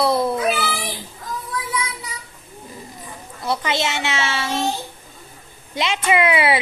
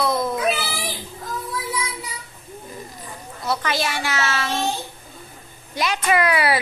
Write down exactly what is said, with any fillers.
Oh. O kaya ng letter.